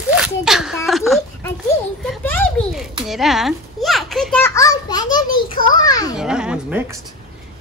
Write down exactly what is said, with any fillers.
This is the daddy, and this is the baby. Vậy đó hả? Yeah, because they're all randomly caught. Yeah, that one's mixed.